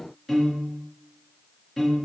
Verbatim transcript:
(no speech)